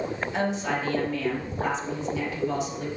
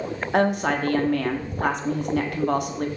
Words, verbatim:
Outside, the young man, clasping his neck convulsively.